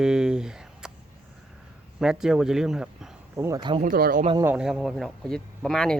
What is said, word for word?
แมทเจลก็จะลืมนะครับผมก็ทำผมตลอดออกมาข้างนอกนะครับพ่อพี่น้องก็ยึดประมาณนี้